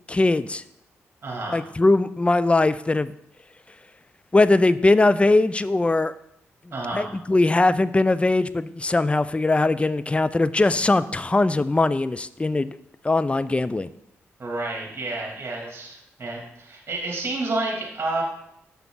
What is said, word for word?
kids, uh. like through my life that have, whether they've been of age or uh. technically haven't been of age, but somehow figured out how to get an account, that have just sunk tons of money into into online gambling. Right. Yeah. Yeah. It's, man. It, it seems like uh,